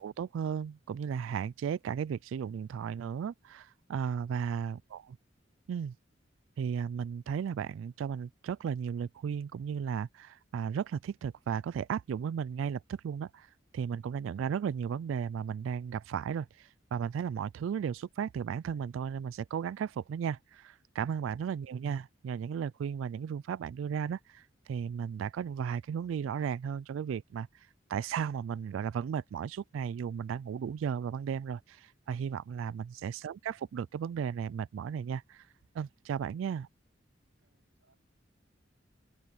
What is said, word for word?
ngủ tốt hơn, cũng như là hạn chế cả cái việc sử dụng điện thoại nữa. Ờ, và ừm, thì, à, mình thấy là bạn cho mình rất là nhiều lời khuyên cũng như là, à, rất là thiết thực và có thể áp dụng với mình ngay lập tức luôn đó. Thì mình cũng đã nhận ra rất là nhiều vấn đề mà mình đang gặp phải rồi, và mình thấy là mọi thứ nó đều xuất phát từ bản thân mình thôi nên mình sẽ cố gắng khắc phục nó nha. Cảm ơn bạn rất là nhiều nha. Nhờ những cái lời khuyên và những cái phương pháp bạn đưa ra đó, thì mình đã có vài cái hướng đi rõ ràng hơn cho cái việc mà tại sao mà mình, gọi là, vẫn mệt mỏi suốt ngày dù mình đã ngủ đủ giờ vào ban đêm rồi. Và hy vọng là mình sẽ sớm khắc phục được cái vấn đề này, mệt mỏi này nha. Ừm, chào bạn nha.